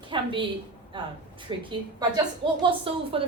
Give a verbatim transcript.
can be uh, tricky, but just also for the